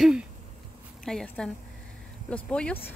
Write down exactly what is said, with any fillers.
Allá están los pollos.